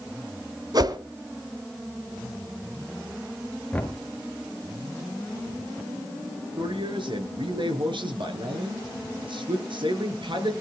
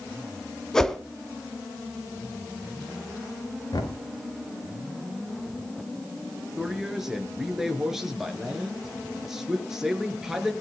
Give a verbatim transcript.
Couriers and relay horses by land, swift sailing pilot